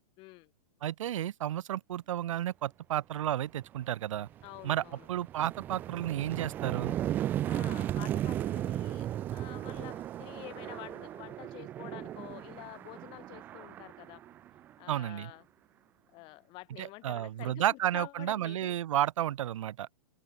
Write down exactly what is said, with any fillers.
హ్మ్. అయితే సంవత్సరం పూర్తవ్వంగాల్నే కొత్త పాత్రలు అవి తెచ్చుకుంటారు కదా! అవును. మరి అవును. అప్పుడు పాత పాత్రలని ఏం చేస్తారు? ఆ! పాత పాత్రలని ఆహ్, మళ్ళా మళ్ళీ ఏమైనా వంట వంట చేసుకోవడానికో, ఇలా భోజనాలు చేస్తూ ఉంటారు కదా! అవునండి. ఆహ్, ఆహ్, అంటే వాటిని ఏమంటారో ఆహ్, నాకు సరిగ్గా వృధా కానివ్వకుండా గుర్తవ్వడం మళ్ళీ లేదు. వాడతా ఉంటారనమాట.